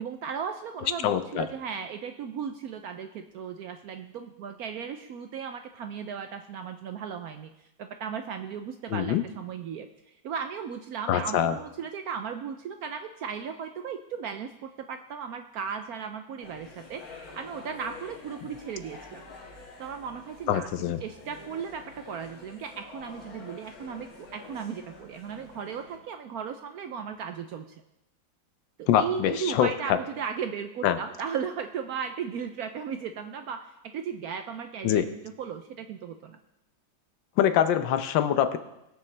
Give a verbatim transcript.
এবং তারাও আসলে বেশ কোনভাবে বলছিল চমৎকার! যে হ্যাঁ, এটা একটু ভুল ছিল তাদের ক্ষেত্রেও যে আসলে একদম আ ক্যারিয়ারের শুরুতেই আমাকে থামিয়ে দেওয়াটা আসলে আমার জন্য ভালো হয়নি। ব্যাপারটা আমার ফ্যামিলিও বুঝতে হু, পারল হু। একটা সময় গিয়ে। এবং আমিও বুঝলাম আচ্ছা। আমার মনে হচ্ছিল যে এটা আমার ভুল ছিল। কারণ আমি চাইলে হয়তোবা একটু ব্যালেন্স করতে পারতাম আমার কাজ আর আমার পরিবারের সাথে। আমি ওটা না করে পুরোপুরি ছেড়ে দিয়েছিলাম। তো আমার মনে হয় যে যাক আচ্ছা, একটু আচ্ছা। চেষ্টা করলে ব্যাপারটা করা যেত। যেমন কি এখন আমি যদি বলি এখন আমি এখন আমি যেটা করি। এখন আমি ঘরেও থাকি, আমি ঘরও সামলাই এবং আমার কাজও চলছে। তো বাহ! এই বেশ যদি উপায়টা চমৎকার! আমি যদি আগে বের হ্যাঁ। করতাম তাহলে হয়তোবা একটা গিল্ট ট্র্যাপ এ আমি যেতাম না বা একটা যে গ্যাপ আমার জি। ক্যারিয়ার এর ক্ষেত্রে হলো সেটা কিন্তু হতো না। মানে কাজের ভারসাম্যটা আপনি